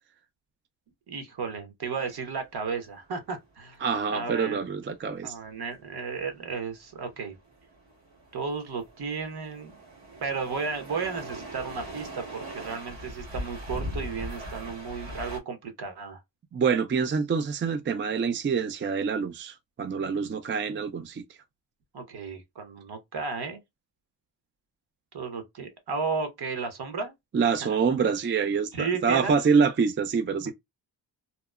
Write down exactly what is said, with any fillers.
Híjole, te iba a decir la cabeza. Ajá, A pero no, ver, no es la cabeza. ah, ne- eh, es, ok, todos lo tienen, pero voy a, voy a necesitar una pista porque realmente sí está muy corto y viene estando muy, algo complicada. Bueno, piensa entonces en el tema de la incidencia de la luz, cuando la luz no cae en algún sitio. Ok, cuando no cae, todos lo tienen. Ah, ok, la sombra. La sombra, sí, ahí está. Sí, sí Estaba era. fácil la pista, sí, pero sí.